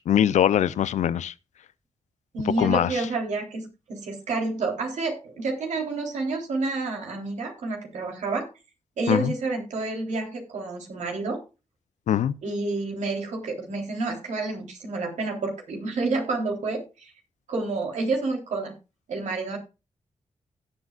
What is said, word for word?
Mil dólares más o menos, un Y poco es lo que yo más. sabía que es que sí es carito. Hace ya tiene algunos años una amiga con la que trabajaba, ella sí Ujú, se aventó el viaje con su marido ujú, y me dijo que, pues, me dice: "No, es que vale muchísimo la pena", porque igual ella cuando fue, como ella es muy coda, el marido